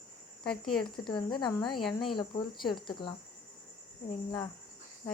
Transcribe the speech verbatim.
தட்டி எடுத்துகிட்டு வந்து நம்ம எண்ணெயில் பொரித்து எடுத்துக்கலாம். சரிங்களா?